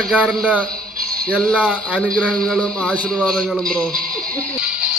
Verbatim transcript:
സർക്കാരിന്റെ എല്ലാ അനുഗ്രഹങ്ങളും ആശീർവാദങ്ങളും ബ്രോ.